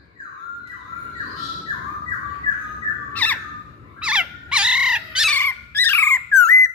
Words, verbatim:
(no speech)